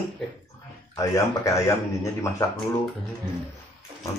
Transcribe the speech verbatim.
Ayam pakai ayam ininya dimasak dulu. Hmm.